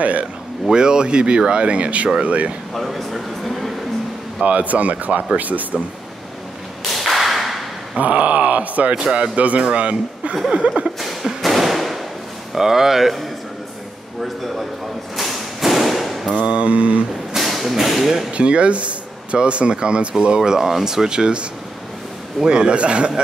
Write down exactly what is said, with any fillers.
Will he be riding it shortly? How do we start this thing anyways? Uh, it's on the clapper system. Ah, oh, sorry tribe, doesn't run. Alright. Where's the like on switch? Um, Couldn't that be it? Can you guys tell us in the comments below where the on switch is? Wait, oh, that's